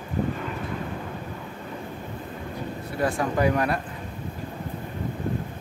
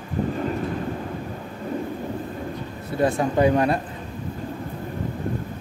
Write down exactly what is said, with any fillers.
Sudah sampai mana?